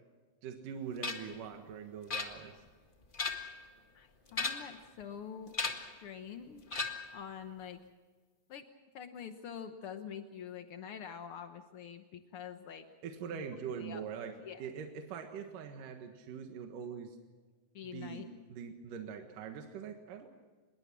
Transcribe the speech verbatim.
just do whatever you want during those hours. I find that so strange on like, like technically it still does make you like a night owl, obviously, because like it's what I enjoy more. Like yeah. if, if I if I had to choose, it would always be, be night. the the nighttime, just because I I don't